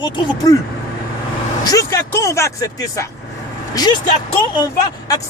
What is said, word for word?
On ne retrouve plus. Jusqu'à quand on va accepter ça? Jusqu'à quand on va accepter